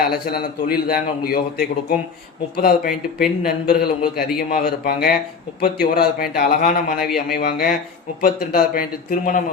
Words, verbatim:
அலைச்சலான தொழில் தாங்க உங்களுக்கு யோகத்தை கொடுக்கும். முப்பதாவது பாயிண்ட் பெண் நண்பர்கள் உங்களுக்கு அதிகமாக இருப்பாங்க. முப்பத்தி ஓராவது பாயிண்ட் அழகான மனைவி அமைவாங்க. முப்பத்தி ரெண்டாவது பாயிண்ட் திருமணம்